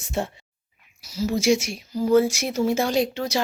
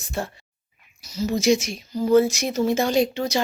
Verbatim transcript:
বুঝেছি, বলছি তুমি তাহলে একটু